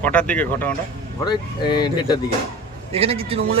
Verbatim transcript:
কটার দিকে ঘটনাটা? ঘরে দেড়টার দিকে। এখানে কি তৃণমূল